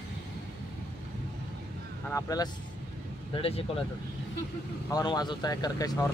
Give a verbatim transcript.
आणि आपल्याला धडे शिकवले जातात. हॉर्न वाजवताय, कर्कश हॉर्न